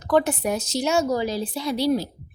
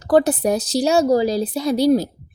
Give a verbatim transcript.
කොටස ශිලා ගෝලය ලෙස හැඳින්වේ.